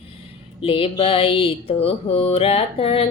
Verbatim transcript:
ले बाई तोहरा का